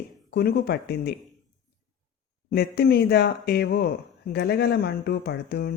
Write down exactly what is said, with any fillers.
కునుకు పట్టింది. నెత్తిమీద ఏవో గలగలమంటూ పడుతూ